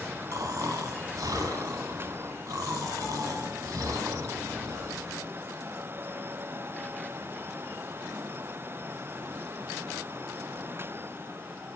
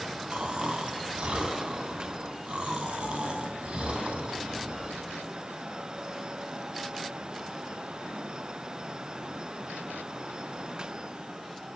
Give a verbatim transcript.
(no speech)